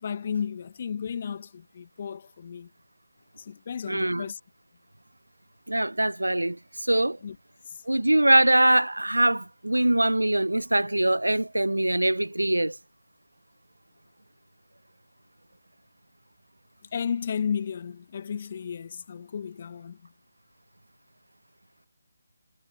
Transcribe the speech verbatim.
vibing you. I think going out would be bored for me. So it depends on the Mm, person. that, that's valid. So, Yes. would you rather have win one million instantly or earn ten million every three years? Earn ten million every three years. I'll go with that one.